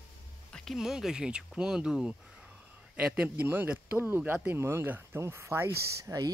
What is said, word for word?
Aqui manga, gente, quando é tempo de manga, todo lugar tem manga. Então faz aí